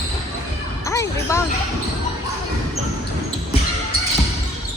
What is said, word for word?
Ay, rebound.